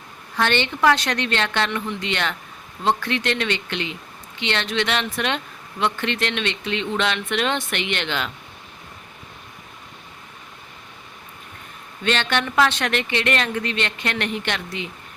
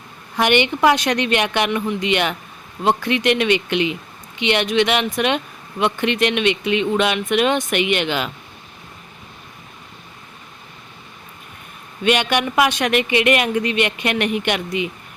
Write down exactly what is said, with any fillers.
ਹਰੇਕ ਭਾਸ਼ਾ ਦੀ ਵਿਆਕਰਨ ਹੁੰਦੀ ਆ ਵੱਖਰੀ ਤੇ ਨਿਵੇਕਲੀ। ਕੀ ਆ ਜੂ ਇਹਦਾ ਆਨਸਰ? ਵੱਖਰੀ ਤੇ ਨਿਵੇਕਲੀ। ਊੜਾ ਆਨਸਰ ਸਹੀ ਹੈਗਾ। ਵਿਆਕਰਨ ਭਾਸ਼ਾ ਦੇ ਕਿਹੜੇ ਅੰਗ ਦੀ ਵਿਆਖਿਆ ਨਹੀਂ ਕਰਦੀ?